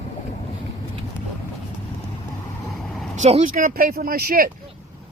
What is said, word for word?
So who's gonna pay for my shit?